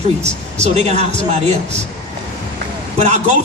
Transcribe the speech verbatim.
streets so they can hire somebody else. But I go